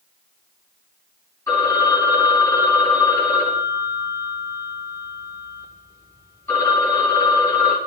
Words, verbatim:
(no speech)